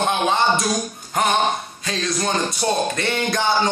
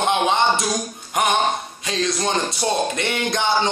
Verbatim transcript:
how I do, huh? Haters wanna talk, they ain't got no